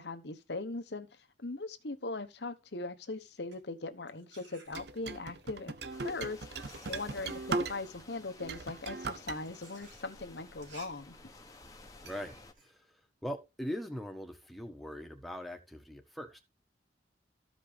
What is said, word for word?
have these things. And most people I've talked to actually say that they get more anxious about being active at first, wondering if the device will handle things like exercise or if something might go wrong. Right. Well, it is normal to feel worried about activity at first.